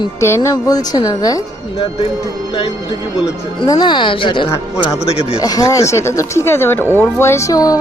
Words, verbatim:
ten up বলছে না দেখ না টেন ঠিক নাইন ঠিকই বলেছে না না সেটা হাতে রেখে দিয়েছে হ্যাঁ সেটা তো ঠিক আছে বাট ওর বয়সে ও